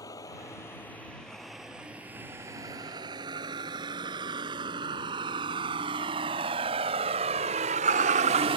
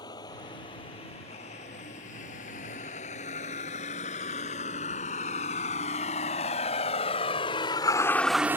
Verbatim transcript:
(no speech)